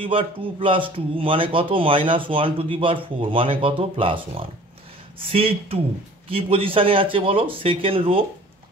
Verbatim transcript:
To the power two plus two মানে কত minus one to the power four মানে কত প্লাস ওয়ান। সি টু কি পজিশানে আছে বলো, সেকেন্ড রো